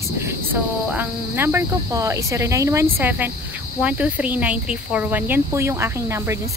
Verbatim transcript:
So, ang number ko po is zero nine one seven, one two three, nine three four one. Yan po yung aking number din